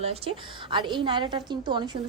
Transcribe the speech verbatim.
আসছে। আর এই নায়রাটার কিন্তু অনেক সুন্দর